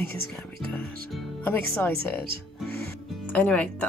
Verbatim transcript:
I think it's gonna be good. I'm excited. Anyway, that's